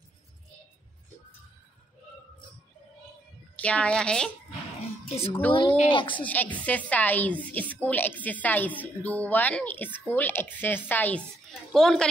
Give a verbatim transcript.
क्या आया है? School exercise. School exercise, do one school exercise. कौन करे?